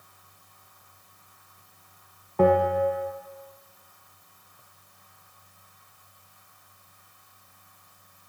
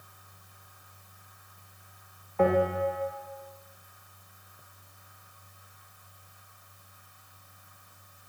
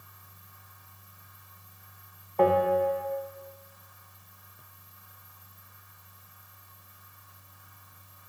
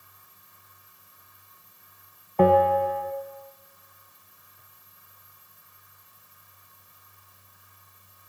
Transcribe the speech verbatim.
(no speech)